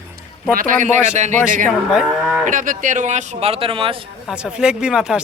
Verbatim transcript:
বর্তমান বয়স বয়স কেমন ভাই? এটা আপনার তেরো মাস বারো তেরো মাস। আচ্ছা, ফ্লেগবি মাথা